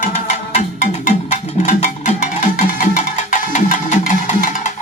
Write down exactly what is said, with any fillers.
(no speech)